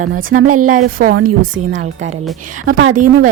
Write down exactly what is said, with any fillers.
എന്ന് വെച്ചാൽ നമ്മളെല്ലാവരും ഫോൺ യൂസ് ചെയ്യുന്ന ആൾക്കാരല്ലേ. അപ്പോൾ അതിൽ നിന്ന്